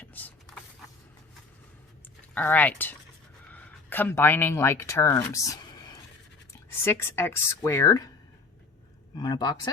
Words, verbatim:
All right, combining like terms. six x squared, I'm going to box it.